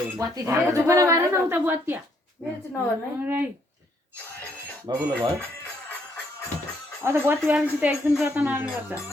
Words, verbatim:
बत्ती खाएको जुगाना मारे न उता बत्ती मेरो चाहिँ नहर्ने बाबुलाई भयो अझ बत्ती बाल्नु त एकदम जतन आउनु पर्छ